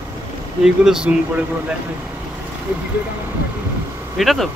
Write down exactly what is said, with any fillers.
এইগুলো জুম করে করে দেখবে এটা তো